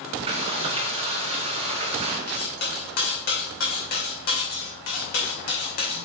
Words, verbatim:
(no speech)